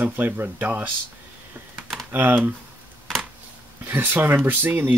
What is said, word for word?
flavor of DOS. Um, so I remember seeing these